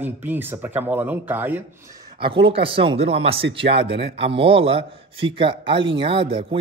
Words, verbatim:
em pinça para que a mola não caia. A colocação, dando uma maceteada, né? A mola fica alinhada com